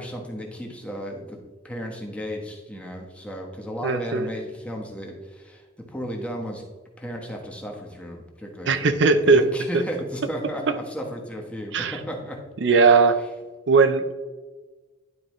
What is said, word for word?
something that keeps uh, the parents engaged, you know, so, because a lot That's of animated it. films, the, the poorly done ones, parents have to suffer through, particularly kids. I've suffered through a few. Yeah, when